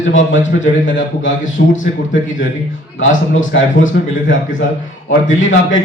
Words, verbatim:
जब आप मंच पे चढ़े मैंने आपको कहा कि सूट से कुर्ते की जर्नी, लास्ट हम लोग स्काई फोर्स में मिले थे आपके साथ और दिल्ली में आपका